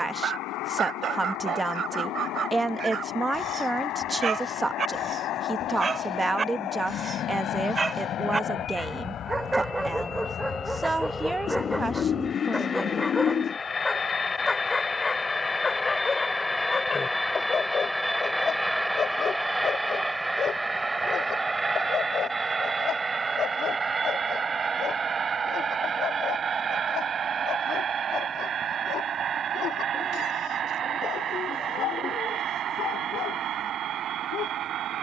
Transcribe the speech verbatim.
said Humpty Dumpty, and it's my turn to choose a subject. He talks about it just as if it was a game, thought Alice. So here's a question for you.